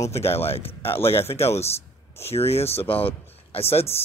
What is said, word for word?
don't think I like, like, I think I was curious about, I said